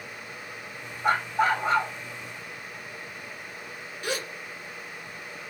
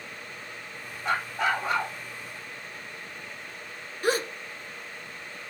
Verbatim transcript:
(no speech)